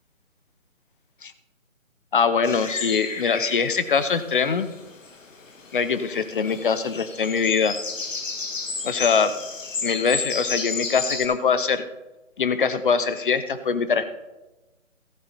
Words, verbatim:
Ah, bueno, si, mira, si es ese caso extremo, no hay que prefiero estar en mi casa el resto de mi vida. O sea, mil veces. O sea, yo en mi casa, ¿qué no puedo hacer? Yo en mi casa puedo hacer fiestas, puedo invitar